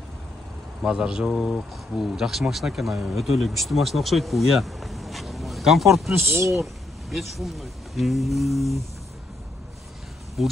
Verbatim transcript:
Базар жоқ. Бұл жақсы машина екен, өте эле күчтүү машина окшойт бул, я. Комфорт плюс. О, беш фунт.